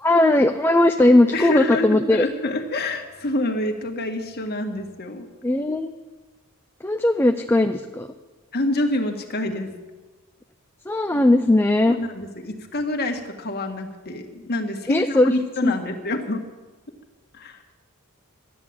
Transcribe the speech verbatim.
はい、思いました。今聞こうかと思って。そう、干支が一緒なんですよ。えー、誕生日は近いんですか？誕生日も近いです。そうなんですね。そうなんです。いつかぐらいしか変わんなくて、なんで星え、座それ、も一緒なんですよ。